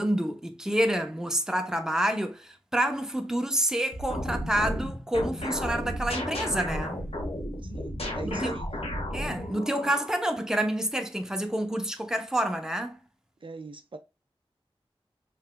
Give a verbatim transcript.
e queira mostrar trabalho para no futuro ser contratado como funcionário daquela empresa, né? Sim, é No isso teu aí. é, no teu caso até não, porque era ministério, tu tem que fazer concurso de qualquer forma, né? É isso.